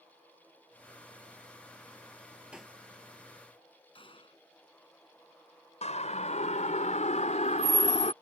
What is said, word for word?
(no speech)